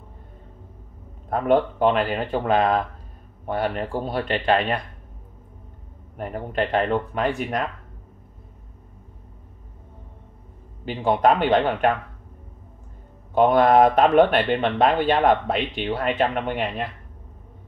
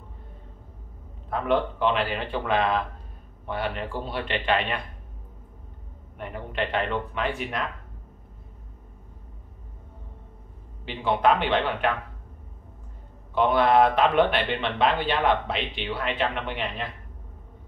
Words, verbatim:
tám lốt. Con này thì nói chung là ngoại hình nó cũng hơi trầy trầy nha, này nó cũng trầy trầy luôn. Máy zin áp, pin còn tám mươi bảy phần trăm. Con tám lốt này bên mình bán với giá là bảy triệu hai trăm năm mươi ngàn nha.